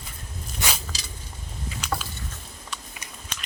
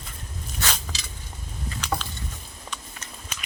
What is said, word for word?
(no speech)